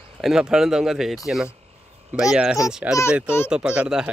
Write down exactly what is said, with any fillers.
इन मैं फड़न दूंगा तो इतनी ना भैया शायद तो तो पकड़ता है।